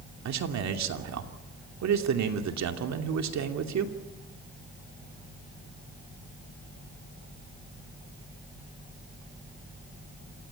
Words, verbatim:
I shall manage somehow. What is the name of the gentleman who is staying with you?